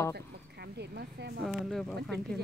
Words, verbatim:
บเลือกเอาคำเทศ